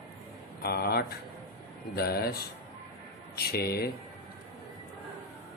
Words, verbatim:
आठ दस छ